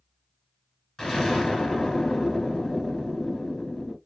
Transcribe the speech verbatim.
(no speech)